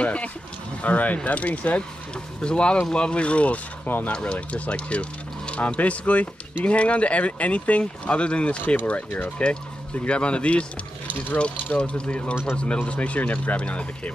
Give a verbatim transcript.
All right, that being said, there's a lot of lovely rules. Well, not really, just like two. Um, basically, you can hang on to every, anything other than this cable right here, okay? So you can grab onto these, these ropes, those as they get lower towards the middle. Just make sure you're never grabbing onto the cable.